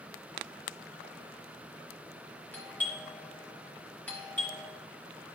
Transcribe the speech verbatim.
(no speech)